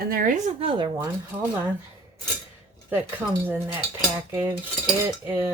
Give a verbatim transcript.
And there is another one, hold on, that comes in that package. It is